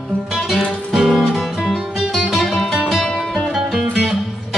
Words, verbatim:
(no speech)